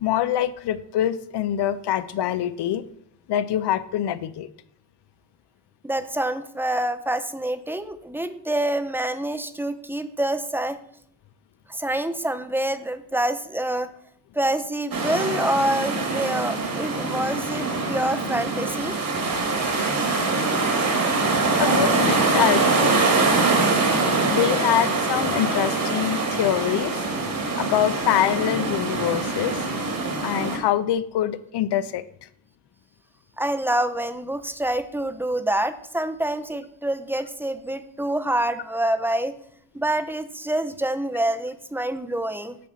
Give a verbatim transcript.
more like ripples in the casualty that you had to navigate. That sounds fa- fascinating. Did they manage to keep the si- sign somewhere plus, uh, plausible or uh, it, was it pure fantasy? It's alright. They had some interesting theories about parallel universes and how they could intersect. I love when books try to do that. Sometimes it uh, gets a bit too hard, uh, why? But it's just done well. It's mind blowing.